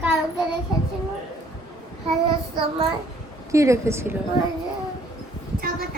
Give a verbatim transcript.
কালকে রেখেছিল হাজার সময় কি রেখেছিল